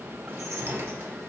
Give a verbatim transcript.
(no speech)